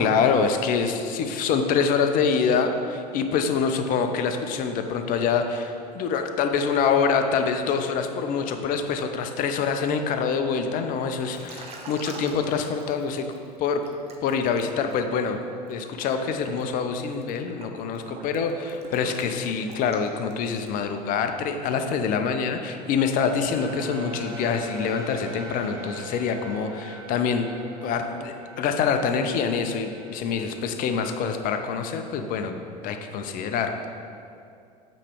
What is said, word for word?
Claro, es que si son tres horas de ida y pues uno supongo que la excursión de pronto allá dura tal vez una hora, tal vez dos horas por mucho, pero después otras tres horas en el carro de vuelta, no, eso es mucho tiempo transportándose por, por ir a visitar. Pues bueno, he escuchado que es hermoso Abu Simbel, no conozco, pero, pero es que sí, claro, como tú dices, madrugar tre- a las tres de la mañana y me estabas diciendo que son muchos viajes y levantarse temprano, entonces sería como también gastar harta energía en eso y si me dices pues que hay más cosas para conocer, pues bueno, hay que considerar.